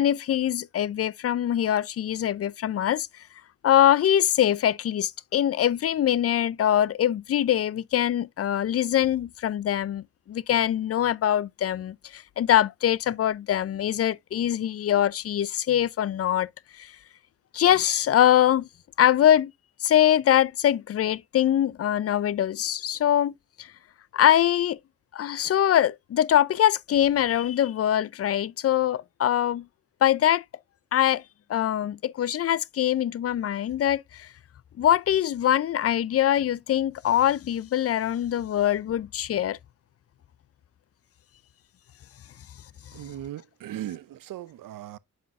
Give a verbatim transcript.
if he is away from he or she is away from us, uh, he is safe. At least in every minute or every day we can uh, listen from them, we can know about them and the updates about them. Is it is he or she is safe or not? Yes, uh, I would say that's a great thing uh, nowadays. So I uh, so the topic has came around the world, right? So uh, by that I um, a question has came into my mind that what is one idea you think all people around the world would share? Mm, so, uh,